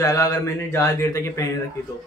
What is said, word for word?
अगर मैंने ज़्यादा देर तक ये पहन रखी तो